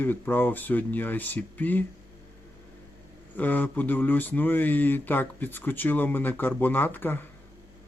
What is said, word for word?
Відправив сьогодні ай сі пі. Подивлюсь. Ну і так, підскочила в мене карбонатка.